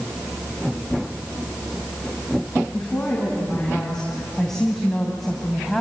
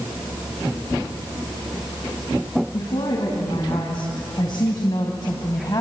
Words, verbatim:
Before I open my eyes, I seem to know that something had happened.